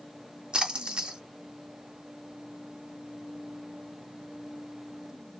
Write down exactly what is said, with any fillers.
(no speech)